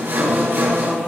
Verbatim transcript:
(no speech)